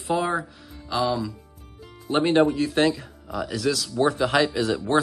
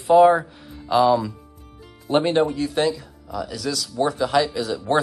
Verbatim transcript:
far. Um, let me know what you think. Uh, is this worth the hype? Is it worth